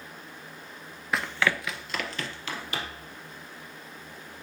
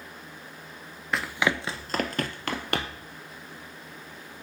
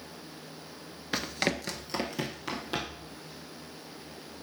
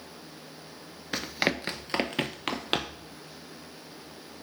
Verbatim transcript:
(no speech)